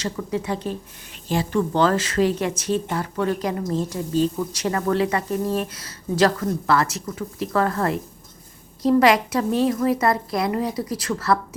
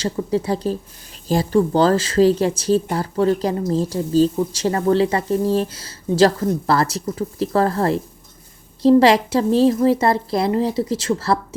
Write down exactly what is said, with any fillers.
করতে থাকে। এত বয়স হয়ে গেছে তারপরে কেন মেয়েটা বিয়ে করছে না বলে তাকে নিয়ে যখন বাজে কটূক্তি করা হয়, কিংবা একটা মেয়ে হয়ে তার কেন এত কিছু ভাবতে